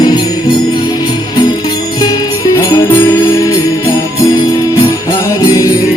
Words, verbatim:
(no speech)